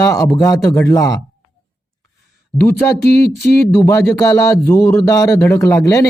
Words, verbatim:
अपघात घडला. दुचाकीची दुभाजकाला जोरदार धडक लागल्याने